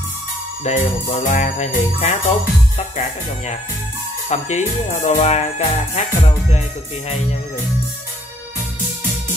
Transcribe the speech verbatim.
Đây là một đôi loa thể hiện khá tốt tất cả các dòng nhạc, thậm chí đôi loa hát karaoke cực kỳ hay nha quý vị.